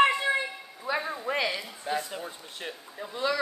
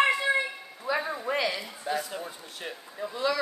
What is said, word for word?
Whoever wins, bad sportsmanship. Whoever